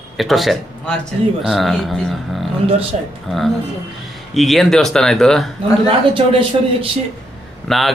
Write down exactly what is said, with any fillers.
ಎಷ್ಟು ವರ್ಷ? ಒಂದು ವರ್ಷ ಆಯ್ತು. ಈಗೇನು ದೇವಸ್ಥಾನ ಇದು? ನಾಗಚೌಡೇಶ್ವರಿ ಯಕ್ಷಿ ನಾಗ